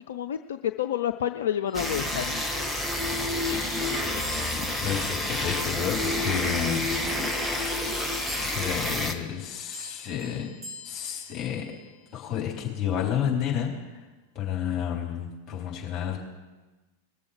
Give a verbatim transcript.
único momento que todos los españoles llevan a la puerta. Joder, es que llevar la bandera para um, promocionar